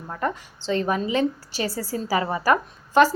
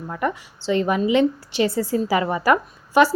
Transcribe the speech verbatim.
అనమాట. సో ఈ one length చేసేసిన తర్వాత ఫస్ట్